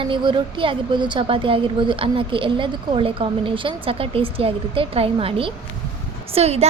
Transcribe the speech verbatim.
ನೀವು ರೊಟ್ಟಿ ಆಗಿರ್ಬೋದು, ಚಪಾತಿ ಆಗಿರ್ಬೋದು, ಅನ್ನಕ್ಕೆ ಎಲ್ಲದಕ್ಕೂ ಒಳ್ಳೆ ಕಾಂಬಿನೇಷನ್, ಸಖತ್ ಟೇಸ್ಟಿಯಾಗಿರುತ್ತೆ. ಟ್ರೈ ಮಾಡಿ. ಸೊ ಇದ